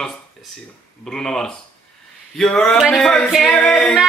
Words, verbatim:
Eh sì, Bruno Mars. You're amazing.